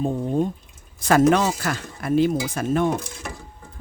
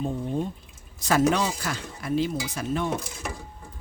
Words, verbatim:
หมูสันนอกค่ะอันนี้หมูสันนอก